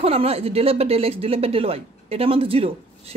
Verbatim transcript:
এখন আমরা এই যে del F by del x del F by del Y এটা মান তো জিরো